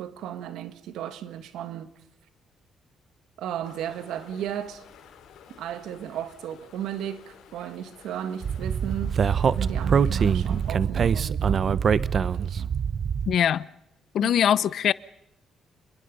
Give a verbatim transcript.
zurückkommen, dann denke ich, die Deutschen sind schon ähm, sehr reserviert. Alte sind oft so krummelig, wollen nichts hören, nichts wissen. Their hot protein can pace on our breakdowns. Ja, und irgendwie auch so kreativ.